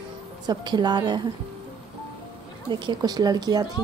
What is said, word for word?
सब खिला रहे हैं। देखिए कुछ लड़कियां थी।